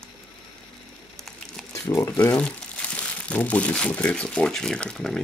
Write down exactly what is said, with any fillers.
Твердая. Но будет смотреться очень как на мясе.